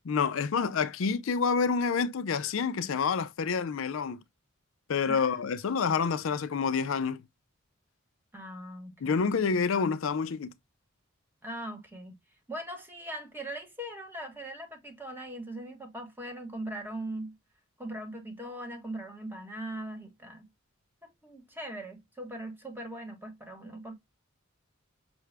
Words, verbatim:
No, es más, aquí llegó a haber un evento que hacían que se llamaba la Feria del Melón, pero eso lo dejaron de hacer hace como diez años. Ah, ok. Yo nunca llegué a ir a uno, estaba muy chiquito. Ah, ok. Bueno, sí, antier la hicieron, la feria de la pepitona, y entonces mis papás fueron, compraron, compraron pepitonas, compraron empanadas y tal. Chévere, súper, súper bueno, pues, para uno, pues.